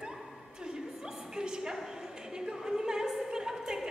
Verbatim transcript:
To Jezus Kryśka, jaką oni mają super aptekę.